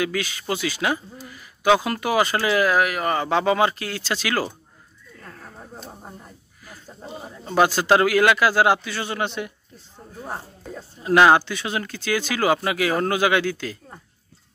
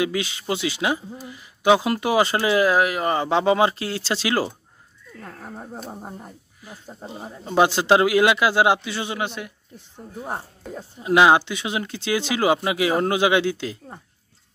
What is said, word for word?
বিশ পঁচিশ না? তখন তো আসলে বাবা মার কি ইচ্ছা ছিল? না, আমার বাবা মা নাই। বাচ্চা তার এলাকা যারা আত্মীয় স্বজন আছে না, আত্মীয় স্বজন কি চেয়েছিল আপনাকে অন্য জায়গায় দিতে?